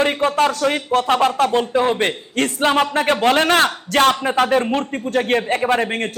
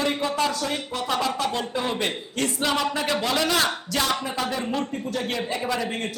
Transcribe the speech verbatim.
আন্তরিকতার সহিত কথাবার্তা বলতে হবে। ইসলাম আপনাকে বলে না যে আপনি তাদের মূর্তি পূজা গিয়ে একেবারে ভেঙে